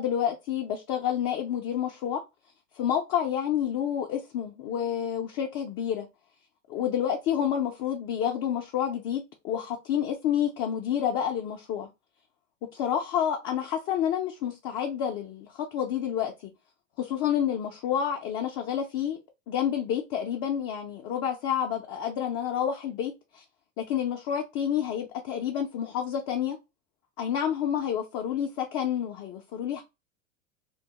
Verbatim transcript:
دلوقتي باشتغل نائب مدير مشروع في موقع يعني له اسمه و وشركة كبيرة، ودلوقتي هُم المفروض بياخدوا مشروع جديد وحاطين اسمي كمديرة بقى للمشروع، وبصراحة أنا حاسة إن أنا مش مستعدة للخطوة دي دلوقتي، خصوصًا إن المشروع اللي أنا شغالة فيه جنب البيت تقريبًا يعني ربع ساعة بابقى قادرة إن أنا أروّح البيت، لكن المشروع التاني هيبقى تقريبًا في محافظة تانية، أي نعم هُم هيوفّروا لي سكن وهيوفّروا لي